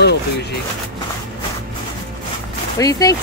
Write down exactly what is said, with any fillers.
A little bougie. What do you think?